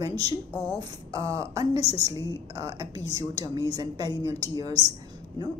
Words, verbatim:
Prevention of uh, unnecessarily uh, episiotomies and perineal tears, you know,